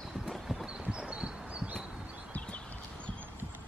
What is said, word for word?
(no speech)